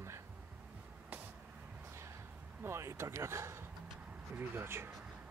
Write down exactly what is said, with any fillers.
No i tak jak widać,